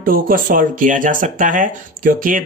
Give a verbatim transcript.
to को solve किया जा सकता है क्योंकि